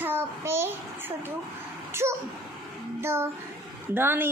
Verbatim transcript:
पे शुरू to the the